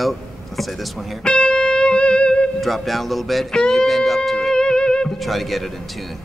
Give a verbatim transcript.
Let's say this one here. You drop down a little bit and you bend up to it to try to get it in tune.